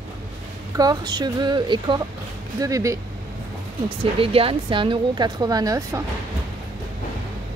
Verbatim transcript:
Corps, cheveux et corps de bébé. Donc c'est vegan, c'est un euro quatre-vingt-neuf.